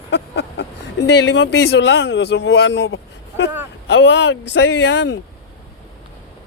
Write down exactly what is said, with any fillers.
Hindi, limang piso lang. Susubuan mo pa. Awag, sa'yo yan.